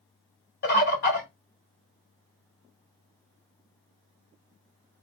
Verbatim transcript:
(no speech)